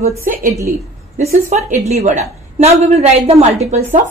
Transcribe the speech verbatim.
would say idli. This is for idli vada. Now we will write the multiples of